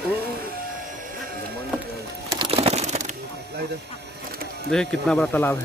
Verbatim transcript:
देखिए कितना बड़ा तालाब है।